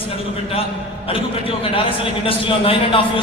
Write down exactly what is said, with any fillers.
అడుగుపెట్టా అడుగుపెట్టి ఒక డైరెక్షన్ ఇండస్ట్రీలో నైన్ అండ్ హాఫ్